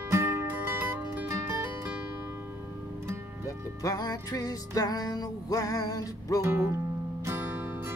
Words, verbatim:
Like the pine trees dying the winding road,